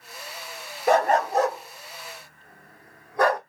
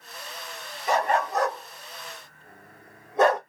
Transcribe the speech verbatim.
(no speech)